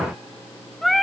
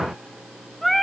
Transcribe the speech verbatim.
(no speech)